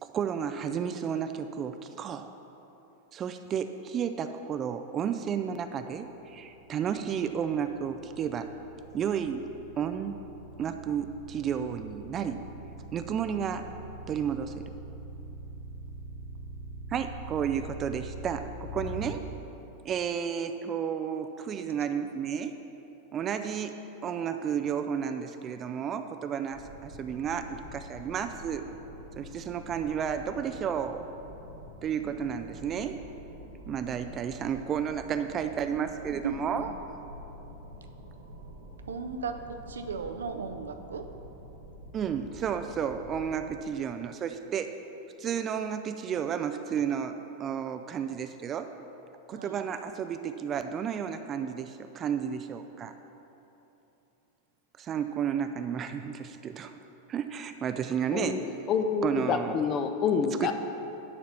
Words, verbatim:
心が弾みそうな曲を聴こう。そして冷えた心を温泉の中で楽しい音楽を聴けば良い音楽治療になり、ぬくもりが取り戻せる。はい、こういうことでした。ここにね、えーと、クイズがありますね。同じ音楽療法なんですけれども、言葉の遊びがいっ箇所あります。そしてその漢字はどこでしょうということなんですね。まあ大体参考の中に書いてありますけれども、音楽治療の音楽？うん、そうそう、音楽治療の。そして普通の音楽治療はまあ普通の漢字ですけど、言葉の遊び的はどのような漢字でしょう漢字でしょうか。参考の中にもあるんですけど私がね、音楽の音楽